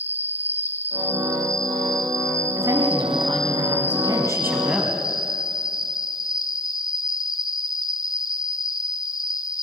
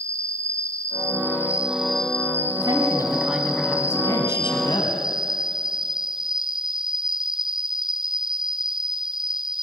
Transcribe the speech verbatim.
If anything of the kind ever happens again, she shall go.